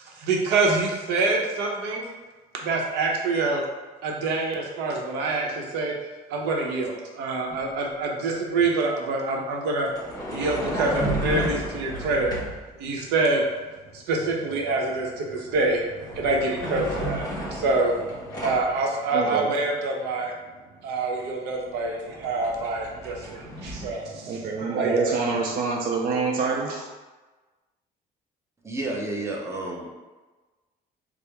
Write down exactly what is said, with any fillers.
Because you said something that's actually a, a dang as far as when I actually say I'm going to yield. Uh, I, I, I disagree, but, but I'm, I'm going to yield because at the very least, to your credit, you said specifically as it is to this day, and I give you credit for that. So uh, I'll, I'll, I'll land on my, uh, you'll know my, uh, my difference. So, okay, anybody else want to respond to the wrong title? Yeah, yeah, yeah. Um,